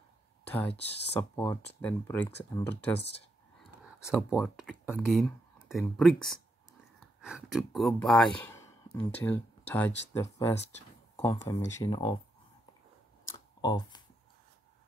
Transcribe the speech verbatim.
touch support, then breaks and retest support again, then breaks to go by until touch the first confirmation of of